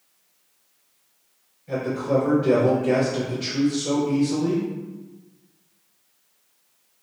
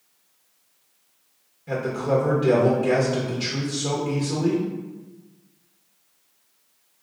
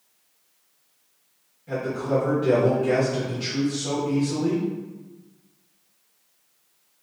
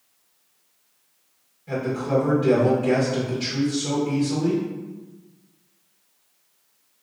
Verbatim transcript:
Had the clever devil guessed at the truth so easily?